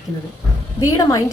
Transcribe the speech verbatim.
വീട് മൈൻഡ്